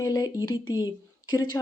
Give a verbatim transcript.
ಮೇಲೆ ಈ ರೀತಿ ಕಿರುಚಾಟ